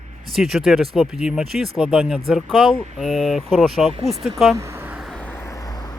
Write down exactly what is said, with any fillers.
Всі чотири склопідіймачі, складання дзеркал, е, хороша акустика.